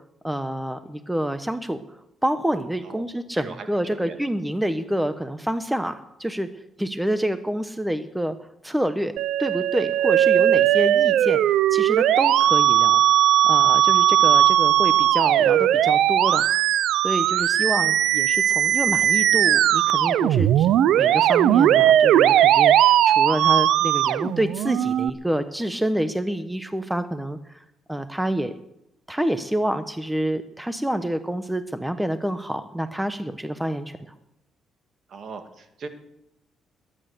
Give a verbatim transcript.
呃，一个相处，包括你对公哦，司整内容还挺个这个全面的。运营的一个可能方向啊，就是你觉得这个公司的一个策略对不对，或者是有哪些意见，其实它都可以聊。呃，就是这个这个会比较聊得比较多的。所以就是希望也是从因为满意度，你肯定不是指每个方面嘛，就是肯定除了他那个员工对自己的一个自身的一些利益出发，可能，呃，他也他也希望其实他希望这个公司怎么样变得更好，那他是有这个发言权的。哦，就